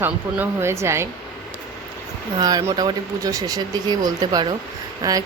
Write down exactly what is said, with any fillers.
সম্পূর্ণ হয়ে যায়। আর মোটামুটি পুজো শেষের দিকেই বলতে পারো,